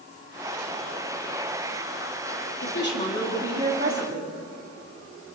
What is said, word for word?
The fishmonger will be here presently.